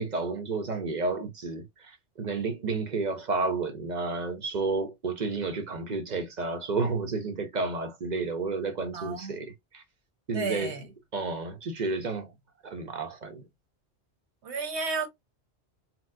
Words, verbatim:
找工作上也要一直可能 link link 要发文啊，说我最近有去 Computex 啊，说我最近在干嘛之类的，我有在关注谁，就是在哦、嗯，就觉得这样很麻烦。我觉得应该要